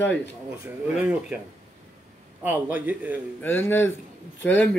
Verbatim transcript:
Hayır. Ama ölen yok yani. Allah e, ölenler söylemiyor.